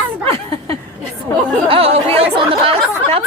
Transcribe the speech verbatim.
On the bus. Oh, wheels on the bus. That's